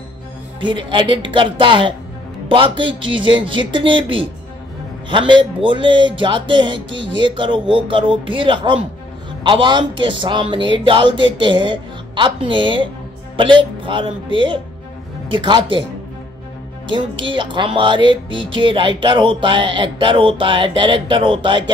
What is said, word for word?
फिर एडिट करता है। बाकी चीज़ें जितने भी हमें बोले जाते हैं कि ये करो वो करो, फिर हम आवाम के सामने डाल देते हैं, अपने प्लेटफार्म पे दिखाते हैं। क्योंकि हमारे पीछे राइटर होता है, एक्टर होता है, डायरेक्टर होता है,